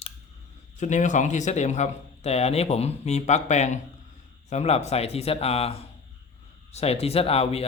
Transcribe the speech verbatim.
ชุดนี้เป็นของ ที เซด เอ็ม ครับแต่อันนี้ผมมีปลั๊กแปลงสำหรับใส่ ที เซด อาร์ ใส่ ที เซด อาร์ วี